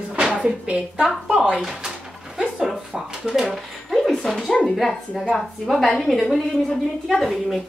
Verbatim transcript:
la felpetta. Poi questo l'ho fatto, vero? Ma io vi sto dicendo i prezzi, ragazzi. Vabbè, al limite quelli che mi sono dimenticata ve li metto